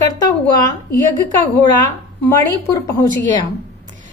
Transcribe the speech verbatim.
करता हुआ यज्ञ का घोड़ा मणिपुर पहुंच गया।